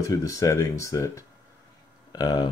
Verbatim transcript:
through the settings that uh,